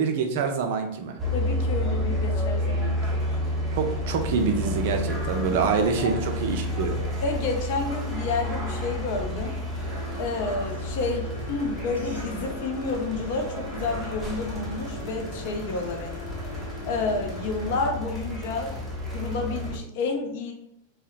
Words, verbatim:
Bir Geçer Zaman Kime? Tabii ki Bir Geçer Zaman. Çok çok iyi bir dizi gerçekten. Böyle aile şeyini çok iyi işliyor. Ben geçen bir yerde bir şey gördüm. Ee, şey böyle dizi film yorumcuları çok güzel bir yorumda bulmuş ve şey diyorlar yani, e, yıllar boyunca kurulabilmiş en iyi